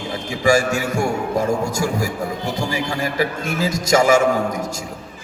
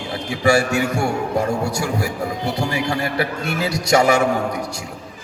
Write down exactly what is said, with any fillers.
আজকে প্রায় দীর্ঘ বারো বছর হয়ে গেল। প্রথমে এখানে একটা টিনের চালার মন্দির ছিল,